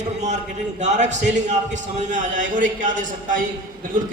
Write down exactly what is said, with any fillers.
marketing, direct selling आपकी समझ में आ जाएगा और ये क्या दे सकता है, बिल्कुल